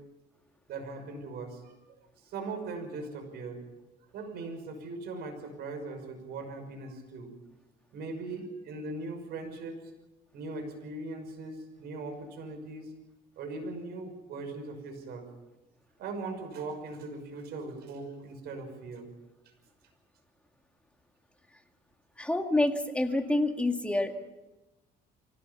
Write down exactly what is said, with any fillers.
that happen to us. Some of them just appear. That means the future might surprise us with what happiness too. Maybe in the new friendships, new experiences, new opportunities, or even new versions of yourself. I want to walk into the future with hope instead of fear. Hope makes everything easier.